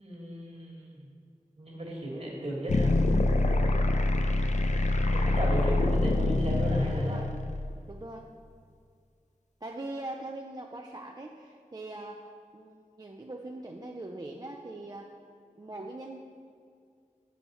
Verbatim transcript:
อืมยังไม่ได้ขี่เล่นเดิมเยอะนะจับไปขี่เล่นมีแชมป์rồi này đó. Đúng rồi, tại vì ờ, theo mình là quan sát ấy thì ờ, ừm, những cái bộ phim truyện hay biểu hiện á thì ờ, mỗi cái nhân